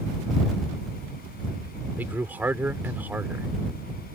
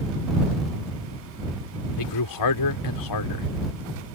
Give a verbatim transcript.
They grew harder and harder.